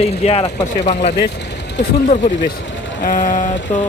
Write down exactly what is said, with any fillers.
India আর এক পাশে বাংলাদেশ, তো সুন্দর পরিবেশ। তো